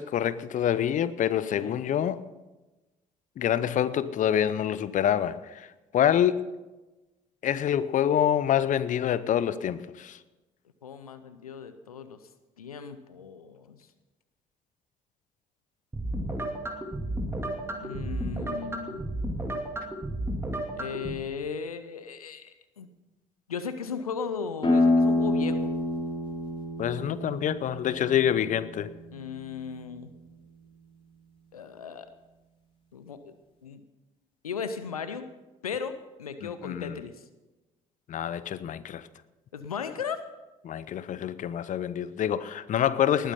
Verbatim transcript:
correcto todavía, pero según yo, Grand Theft Auto todavía no lo superaba. ¿Cuál es el juego más vendido de todos los tiempos? El juego más vendido de todos los tiempos. Mm. Eh, yo sé que es un juego, yo sé que es un juego viejo. Pues no tan viejo, de hecho sigue vigente. Mm, uh, iba a decir Mario, pero me quedo con Tetris. No, de hecho es Minecraft. ¿Es Minecraft? Minecraft es el que más ha vendido. Digo, no me acuerdo si